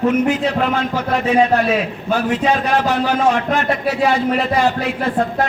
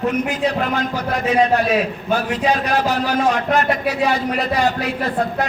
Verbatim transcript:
कुणबीचे प्रमाणपत्र देण्यात आले। मग विचार करा बांधवांनो, अठरा टक्के जे आज मिळत आहे आपल्या इथलं सत्तर